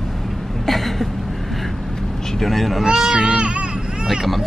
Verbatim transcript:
She donated on her stream like a month